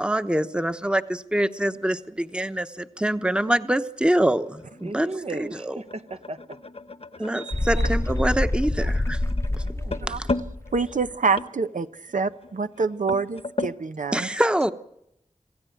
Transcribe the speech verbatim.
August, and I feel like the Spirit says, but it's the beginning of September. And I'm like, but still, but still, not September weather either. We just have to accept what the Lord is giving us. Oh.